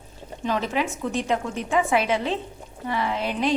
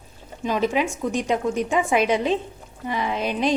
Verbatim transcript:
ನೋಡಿ ಫ್ರೆಂಡ್ಸ್, ಕುದೀತಾ ಕುದೀತಾ ಸೈಡಲ್ಲಿ ಎಣ್ಣೆ